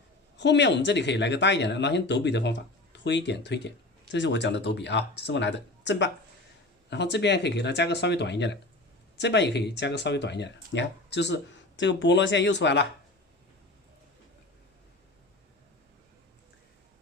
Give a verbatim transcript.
后面我们这里可以来个大一点的狼形抖笔的方法，推点推点，这是我讲的抖笔啊，这是我来的正半。然后这边可以给它加个稍微短一点的，这边也可以加个稍微短一点的。你看，就是这个波浪线又出来了。